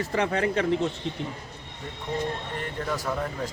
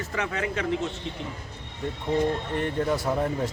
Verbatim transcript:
ਇਸ ਤਰ੍ਹਾਂ ਫਾਇਰਿੰਗ ਕਰਨ ਦੀ ਕੋਸ਼ਿਸ਼ ਕੀਤੀ? ਦੇਖੋ, ਇਹ ਜਿਹੜਾ ਸਾਰਾ ਇਨਵੈਸਟ